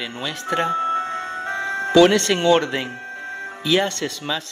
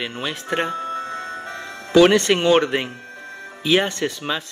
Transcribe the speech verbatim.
nuestra, pones en orden y haces más